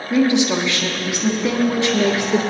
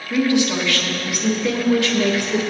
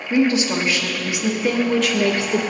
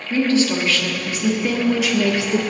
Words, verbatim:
Dream distortion is the thing which makes the